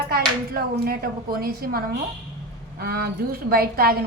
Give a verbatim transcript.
ఇంట్లో ఉండేటప్పుడు కొనేసి మనము జ్యూస్ బయట తాగిన